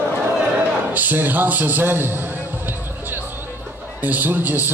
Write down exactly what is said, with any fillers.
Serhan Sezer, Esul Cesur.